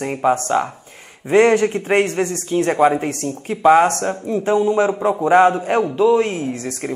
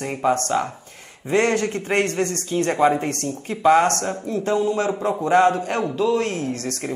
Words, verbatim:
sem passar. Veja que três vezes quinze é quarenta e cinco que passa, então o número procurado é o dois. Escreva